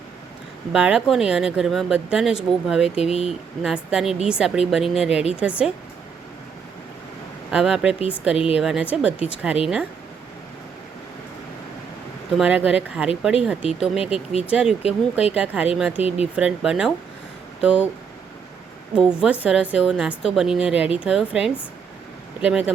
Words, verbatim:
બાળકોને અને ઘરમાં બધાને જ બહુ ભાવે તેવી નાસ્તાની ડીશ આપણી બનીને રેડી થશે. આવા આપણે પીસ કરી લેવાના છે બધી જ ખારીના. તો મારા ઘરે ખારી પડી હતી તો મેં કંઈક વિચાર્યું કે હું કંઈક આ ખારીમાંથી ડિફરન્ટ બનાવું. તો બહુ જ સરસ એવો નાસ્તો બનીને રેડી થયો ફ્રેન્ડ્સ. એટલે મેં